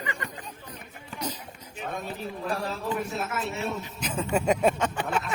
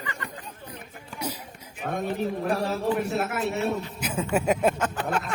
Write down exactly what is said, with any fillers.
Parang hindi, wala na ang over sa lakay ngayon. Wala